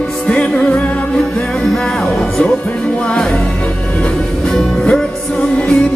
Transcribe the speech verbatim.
stand around with their mouths open wide. Heard some idiot